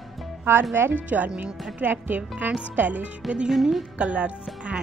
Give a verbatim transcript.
are very charming, attractive and stylish with unique colors and